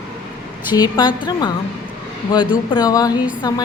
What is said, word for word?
જે પાત્રમાં વધુ પ્રવાહી સમય